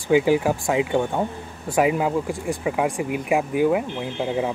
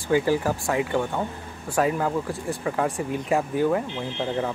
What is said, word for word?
Vehicle का आप side का बताऊं तो साइड में आपको कुछ इस प्रकार से व्हील कैप दिए हुए हैं। वहीं पर अगर आप